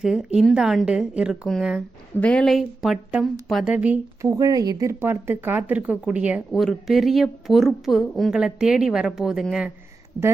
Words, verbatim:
இந்த ஆண்டு இருக்குங்க. வேலை, பட்டம், பதவி, புகழை எதிர்பார்த்து காத்திருக்கக்கூடிய ஒரு பெரிய பொறுப்பு உங்களை தேடி வரப்போகுதுங்க.